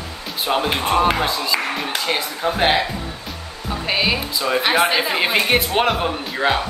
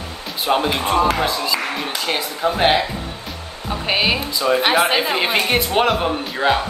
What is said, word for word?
So I'm gonna do two oh. more questions so you get a chance to come back. Okay. So if you got, if, if he gets one of them, you're out.